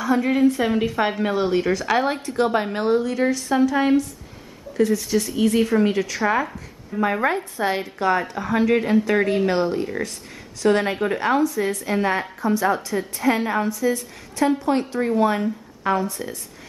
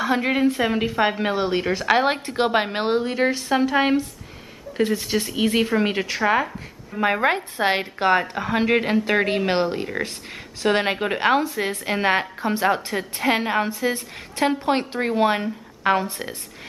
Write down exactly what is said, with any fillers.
one hundred seventy-five milliliters. I like to go by milliliters sometimes because it's just easy for me to track. My right side got one hundred thirty milliliters. So then I go to ounces and that comes out to ten ounces, ten point three one ounces.